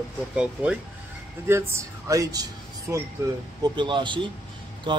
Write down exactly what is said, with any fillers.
portaltoi. Vedeți, aici sunt copilașii